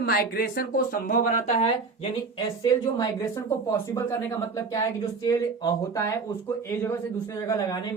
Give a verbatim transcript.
migration को संभव बनाता है, यानी सेल जो माइग्रेशन को पॉसिबल करने का मतलब क्या है कि जो सेल होता है उसको एक जगह से दूसरी जगह लगाने